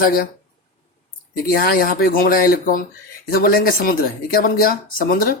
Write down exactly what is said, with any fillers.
आ गया, देखिए यहाँ यहाँ पे घूम रहे हैं इलेक्ट्रॉन, इसे बोलेंगे समुद्र है। ये क्या बन गया? समुद्र।